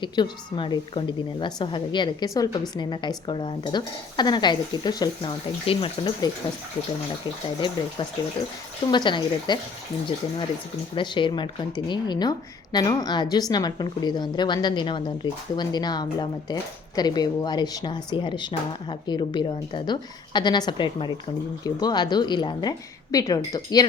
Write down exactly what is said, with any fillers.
Cubes ಮಾಡಿ ಇಟ್ಕೊಂಡಿದ್ದೀನಿ ಅಲ್ವಾ, ಸೊ ಹಾಗಾಗಿ ಅದಕ್ಕೆ ಸ್ವಲ್ಪ ಬಿಸಿನೀರನ್ನ ಕಾಯಿಸ್ಕೊಳ್ಳೋ ಅಂಥದ್ದು. ಅದನ್ನು ಕಾಯ್ದಕ್ಕಿಟ್ಟು ಶೆಲ್ಫ್ನ ಒಂದು ಟೈಮ್ ಕ್ಲೀನ್ ಮಾಡಿಕೊಂಡು ಬ್ರೇಕ್ಫಾಸ್ಟ್ ಪ್ರಿಪೇರ್ ಮಾಡೋಕ್ಕೆ ಇರ್ತಾಯಿದೆ. ಬ್ರೇಕ್ಫಾಸ್ಟ್ ಇವತ್ತು ತುಂಬ ಚೆನ್ನಾಗಿರುತ್ತೆ. ನಿಮ್ಮ ಜೊತೆನೂ ಆ ರೆಸಿಪಿನೂ ಕೂಡ ಶೇರ್ ಮಾಡ್ಕೊತೀನಿ. ಇನ್ನು ನಾನು ಜ್ಯೂಸನ್ನ ಮಾಡ್ಕೊಂಡು ಕುಡಿಯೋದು ಅಂದರೆ ಒಂದೊಂದು ದಿನ ಒಂದೊಂದು ರೀತಿ. ಒಂದಿನ ಆಮ್ಲ ಮತ್ತು ಕರಿಬೇವು, ಅರಿಶಿನ, ಹಸಿ ಅರಿಶಿನ ಹಾಕಿ ರುಬ್ಬಿರೋ ಅಂಥದ್ದು, ಅದನ್ನು ಸಪ್ರೇಟ್ ಮಾಡಿ ಇಟ್ಕೊಂಡಿದ್ದೀನಿ ಕ್ಯೂಬು. ಅದು ಇಲ್ಲಾಂದರೆ ಬೀಟ್ರೋಟ್ದು ಎರಡು